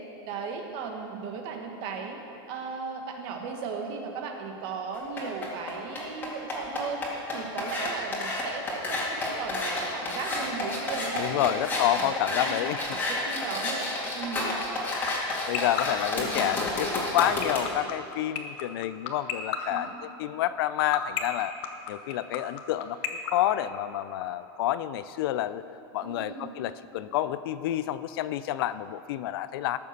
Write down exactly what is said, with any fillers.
Đấy, còn đối với cả những cái, ơ, bạn nhỏ bây giờ khi mà các bạn ấy có nhiều cái lựa chọn hơn thì có lẽ là mình sẽ không còn cảm giác như mấy người Đúng rồi, rất khó có cảm giác đấy. Ừm. Bây giờ có thể là giới trẻ được tiếp xúc quá nhiều các cái phim truyền hình, đúng không? Rồi là cả những cái phim web drama, thành ra là nhiều khi là cái ấn tượng nó cũng khó để mà mà mà có như ngày xưa là mọi người có khi là chỉ cần có một cái ti vi xong cứ xem đi xem lại một bộ phim là đã thấy lái.